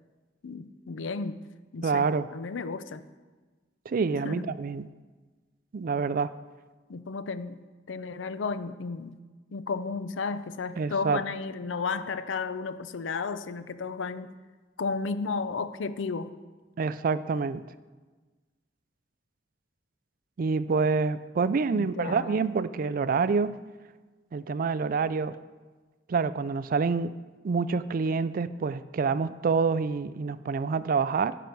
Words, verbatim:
bien, no sé, a Claro, mí me gusta. sí, a mí también, la verdad. Es como ten- tener algo en, en- en común, ¿sabes? Que sabes que todos van a Exacto, ir, no van a estar cada uno por su lado, sino que todos van con un mismo objetivo. exactamente. Y pues, pues bien, en verdad Entiendo. bien, porque el horario, el tema del horario, claro, cuando nos salen muchos clientes, pues quedamos todos y, y nos ponemos a trabajar.